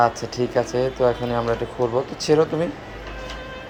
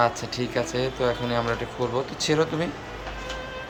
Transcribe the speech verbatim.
আচ্ছা ঠিক আছে, তো এখনই আমরা এটা খুলবো। তো ছেড়ো তুমি।